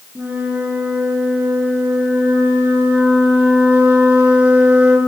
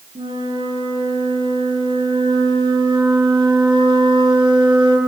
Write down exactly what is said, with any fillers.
(no speech)